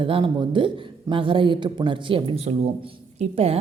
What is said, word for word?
அதான் நம்ம வந்து மகர ஈற்றுப்புணர்ச்சி அப்படின்னு சொல்லுவோம். இப்போ